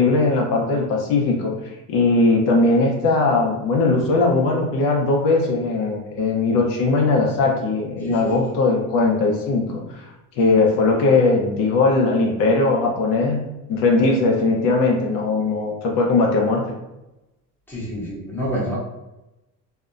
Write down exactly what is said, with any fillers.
en la parte del Pacífico. Y también está, bueno, el uso de la bomba nuclear dos veces en, en Hiroshima y Nagasaki en agosto del cuarenta y cinco, que fue lo que dijo al, al imperio japonés rendirse definitivamente, no, no se puede combatir a muerte. Sí, sí, sí. No, es verdad.